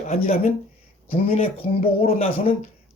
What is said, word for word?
아니라면 국민의 공복으로 나서는